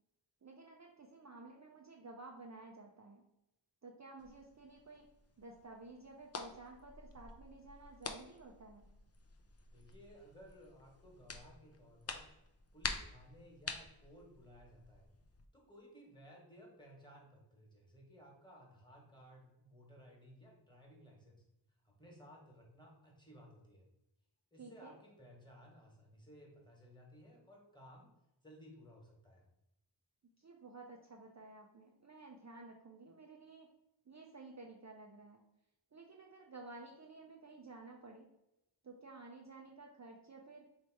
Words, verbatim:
लेकिन अगर किसी मामले में मुझे गवाह बनाया जाता है, तो क्या मुझे उसके लिए कोई दस्तावेज या फिर पहचान पत्र साथ में ले जाना ज़रूरी होता है? देखिए, अगर आपको गवाह के तौर पर पुलिस थाने या कोर्ट बुलाया जाता है, तो कोई भी वैध या पहचान पत्र जैसे कि आपका आधार कार्ड, वोटर आईडी या ड्राइविंग लाइसेंस अपने साथ रखना अच्छी बात होती है। इससे ठीक है। आपकी पहचान आसानी से पता चल जाती है और काम जल्दी पूरा हो सकता है। ये बहुत अच्छा बताया आपने। मैं ध्यान रखूंगी। मेरे लिए ये सही तरीका लग रहा है। लेकिन अगर गवाही के लिए हमें कहीं जाना पड़े, तो क्या आने-जाने का खर्च या फिर